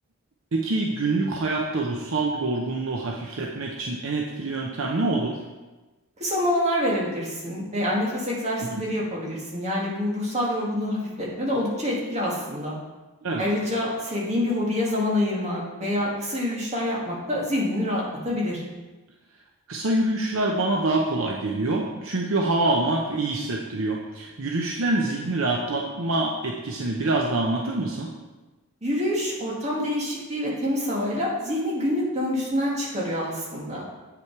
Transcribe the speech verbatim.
Peki günlük hayatta ruhsal yorgunluğu hafifletmek için en etkili yöntem ne olur? Kısa molalar verebilirsin veya nefes Hı hı. egzersizleri yapabilirsin. Yani bu ruhsal yorgunluğu hafifletmede oldukça etkili aslında. Evet. Ayrıca sevdiğin bir hobiye zaman ayırmak veya kısa yürüyüşler yapmak da zihnini rahatlatabilir. Kısa yürüyüşler bana daha kolay geliyor. Çünkü hava almak iyi hissettiriyor. Yürüyüşlerin zihni rahatlatma etkisini biraz daha anlatır mısın? Yürüyüş, ortam değişikliği ve temiz havayla zihni günlük döngüsünden çıkarıyor aslında.